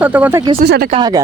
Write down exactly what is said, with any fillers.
सत कथा किछु सेटा कहा गया।